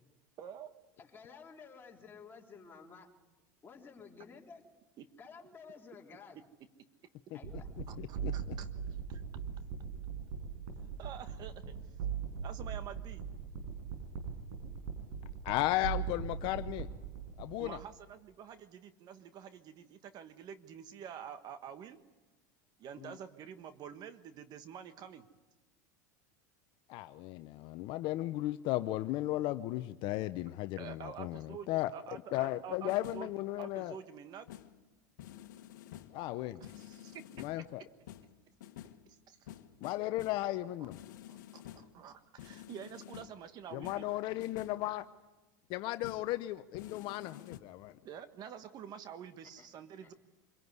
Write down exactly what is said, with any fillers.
كلام ده وصل وصل ماما وصل بجنيتك كلام ده وصل كلام ايوه اسمع يا مدي آه أنكل مكارني أبونا ما حصل ناس لقوا حاجة جديد ناس لقوا حاجة جديد إنت كان لقى لك جنسية أويل ينتظر قريب ما بولميل there's money coming آه وين ما ده نقولش تا بولميل ولا قولش تا يدين حاجة كنا تا تا تا جاي من نقول وين آه وين ما ينفع ما لرينا هاي منه يا ناس كلها سماشين جماعة already إنه ما جماعة already إنه معنا ناس أسا كله ماشي عويل بس سندري